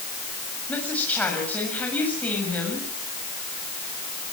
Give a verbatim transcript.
Missus Chatterton, have you seen him?